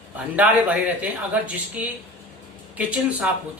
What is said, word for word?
भंडारे भरे रहते हैं। अगर जिसकी किचन साफ होती